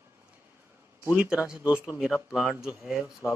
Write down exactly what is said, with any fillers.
पूरी तरह से दोस्तों मेरा प्लांट जो है फ्लावर